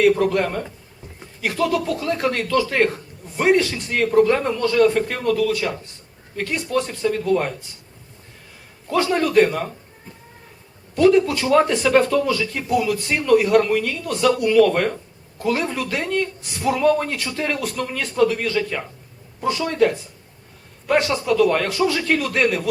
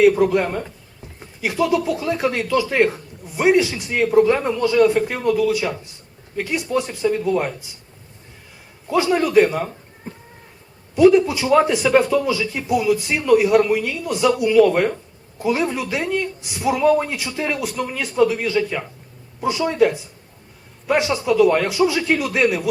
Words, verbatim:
проблеми. І хто то покликаний до тих вирішень цієї проблеми, може ефективно долучатися. В який спосіб це відбувається? Кожна людина буде почувати себе в тому житті повноцінно і гармонійно за умови, коли в людині сформовані чотири основні складові життя. Про що йдеться? Перша складова. Якщо в житті людини